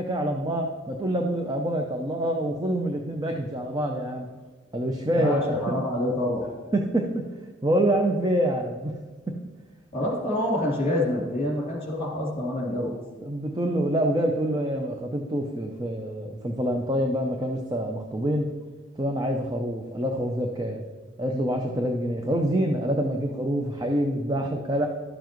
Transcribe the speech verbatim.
على الله، ما تقول لابويا ابويا يطلقها وخدهم الاثنين باكج على بعض يا عم. انا مش فاهم. حرام عليه طبعا. بقول له عامل ايه يا عم؟ خلاص طالما هو ما كانش جاهز ماديا ما كانش راح اصلا وانا اتجوز. بتقول له لا وجاي بتقول له هي خطيبته في في في الفالنتاين بقى ما كانوا لسه مخطوبين، قلت له انا عايزه خروف، قال لها الخروف ده بكام؟ قالت له ب عشرة آلاف جنيه، خروف زينه، قالت لما تجيب خروف حقيقي بيتباع لا